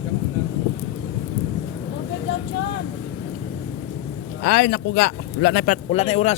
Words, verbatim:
Ay, nakuga. Wala na, wala na oras.